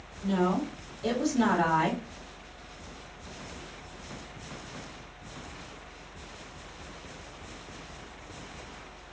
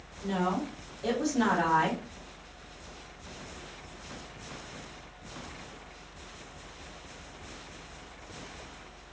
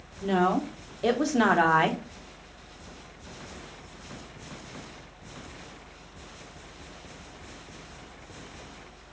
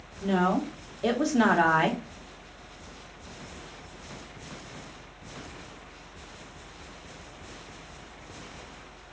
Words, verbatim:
No, it was not I.